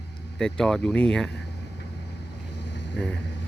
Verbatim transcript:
แต่จอดอยู่นี่ฮะ